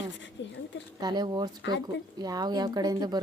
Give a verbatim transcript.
ತಲೆ ಓಡಿಸ್ಬೇಕು ಯಾವ ಯಾವ ಕಡೆಯಿಂದ ಬರೋ